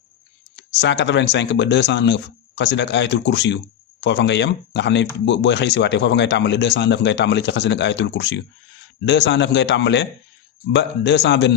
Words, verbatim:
cent quatre-vingt-cinq ba deux cent neuf xasida ak ayatul kursi yu foofa nga yem nga xam ne booy xëy si waatee foofa ngay tàmbale deux cent neuf ngay tàmbale ci xasida ak ayatul kursi yu deux cent neuf ngay tàmbale ba deux cent vingt